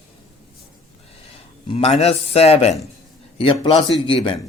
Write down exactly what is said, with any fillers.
Minus seven. Here plus is given.